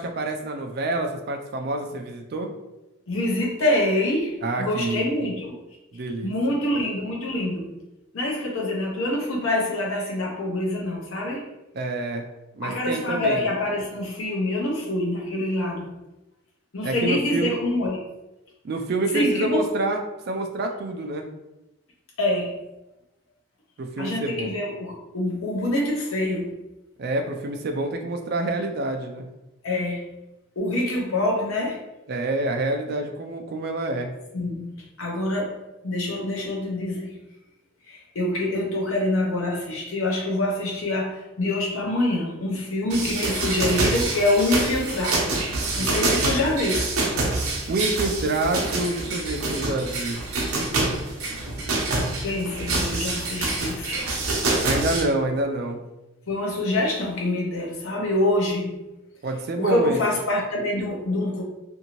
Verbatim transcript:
que aparece na novela, essas partes famosas, você visitou? Visitei, ah, gostei muito. Delícia. Muito lindo, muito lindo. Não é isso que eu tô dizendo, Arthur. Eu não fui para esse lado assim da pobreza, não, sabe? É, mas aquelas favelas que aparecem no filme, eu não fui naquele lado. Não é sei nem dizer filme, como é. No filme Sim, precisa, mostrar, não... precisa mostrar tudo, né? É. Pro filme a gente tem bom. que ver o, o, o bonito e o feio. É, pro filme ser bom tem que mostrar a realidade, né? É. O rico e o pobre, né? É, a realidade como, como ela é. Sim. Agora, deixa eu, deixa eu te dizer. Eu, eu tô querendo agora assistir, eu acho que eu vou assistir a, de hoje para amanhã, um filme que me sugeriu, que é O Infiltrado. Não sei se você já viu. O Infiltrado, deixa eu ver se eu já vi. Eu já assisti. Ainda não, ainda não. Foi uma sugestão que me deram, sabe? Hoje. Pode ser bom. Eu faço parte também do, do